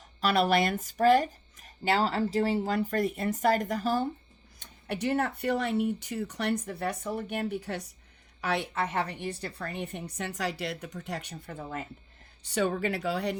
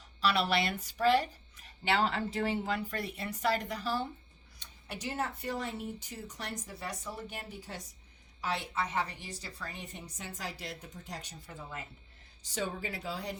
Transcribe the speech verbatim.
on a land spread. Now I'm doing one for the inside of the home. I do not feel I need to cleanse the vessel again because I, I haven't used it for anything since I did the protection for the land. So we're going to go ahead and